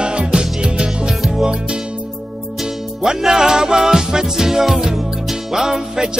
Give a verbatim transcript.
wadini kufuo wana wamfetio wamfecha